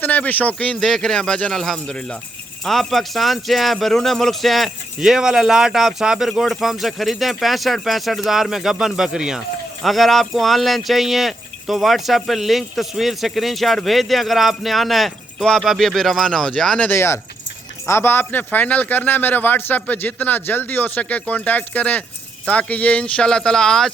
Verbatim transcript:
जितने भी शौकीन देख रहे हैं भाईजान अल्हम्दुलिल्लाह आप पाकिस्तान से हैं बैरून मुल्क से हैं, ये वाला लाट आप साबिर गोड फार्म से ख़रीदें। पैंसठ पैंसठ हज़ार में गब्बन बकरियाँ। अगर आपको ऑनलाइन चाहिए तो व्हाट्सएप पे लिंक तस्वीर स्क्रीनशॉट भेज दें। अगर आपने आना है तो आप अभी अभी रवाना हो जाए। आने दे यार। अब आपने फ़ाइनल करना है, मेरे व्हाट्सएप पे जितना जल्दी हो सके कांटेक्ट करें ताकि ये इंशाल्लाह ताला आज